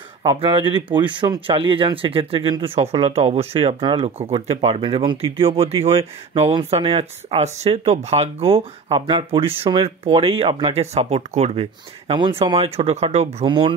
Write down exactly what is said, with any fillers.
আপনারা যদি পরিশ্রম চালিয়ে যান সেক্ষেত্রে কিন্তু সফলতা অবশ্যই আপনারা লক্ষ্য করতে পারবেন। এবং তৃতীয়পতি হয়ে নবম স্থানে আসছে, তো ভাগ্য আপনার পরিশ্রমের পরেই আপনাকে সাপোর্ট করবে। এমন সময় ছোটোখাটো ভ্রমণ